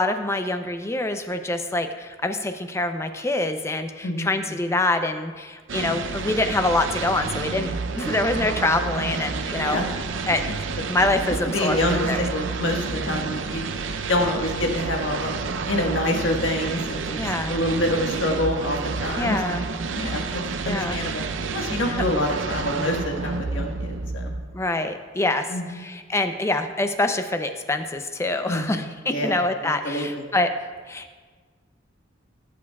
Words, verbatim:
A lot of my younger years were just like, I was taking care of my kids and mm-hmm. trying to do that. And, you know, we didn't have a lot to go on, so we didn't, there was no traveling, and, you know, yeah. and my life was absorbed. Being young, most of the time, you don't always get to have all the, you know, nicer things. Yeah. A little bit of a struggle all the time. Yeah. Yeah. yeah. Plus, you don't have a lot of travel most of the time with young kids, so. Right, yes. Mm-hmm. And yeah, especially for the expenses too, you yeah, know, with that. But